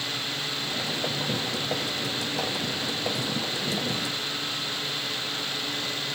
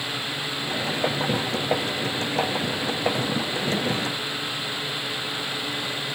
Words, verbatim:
(no speech)